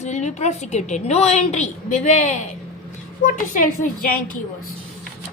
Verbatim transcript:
will be prosecuted. No entry. Beware. What a selfish giant he was.